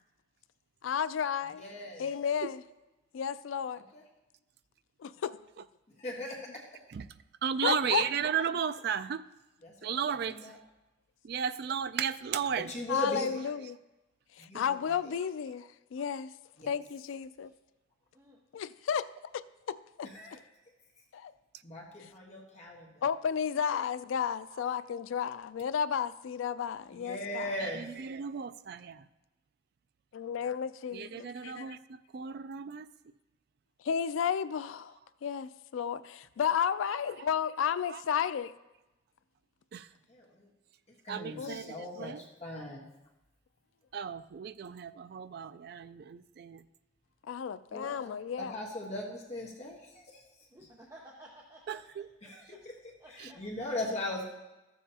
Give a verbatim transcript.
I'll drive. Yes. Amen. Yes, Lord. Oh, glory. Glory. Yes, Lord. Yes, Lord. Hallelujah. I will be there. Yes. Yes. Thank you, Jesus. Mark it on your calendar. Open these eyes, God, so I can drive. Yes, God. In the name of Jesus. He's able. Yes, Lord. But all right. Well, I'm excited. It's going to be so much fun. Oh, we're going to have a whole ball. Y'all don't even understand. Alabama, yeah. Apostle Douglas says that. You know that's why I was